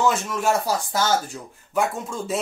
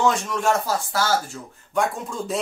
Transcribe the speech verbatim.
longe, num lugar afastado, Joe. Vai com prudência.